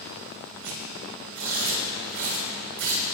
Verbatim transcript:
(no speech)